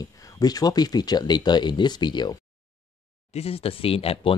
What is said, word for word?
which will be featured later in this video. This is the scene at Bon